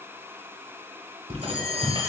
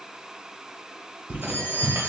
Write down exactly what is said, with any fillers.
(no speech)